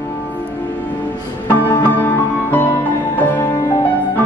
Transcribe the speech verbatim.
(no speech)